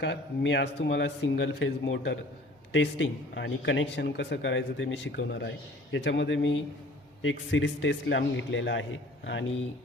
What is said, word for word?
का मी आज तुम्हाला सिंगल फेज मोटर टेस्टिंग आणि कनेक्शन कसं करायचं ते मी शिकवणार आहे। याच्यामध्ये मी एक सिरीज टेस्ट लॅम्प घेतलेला आहे आणि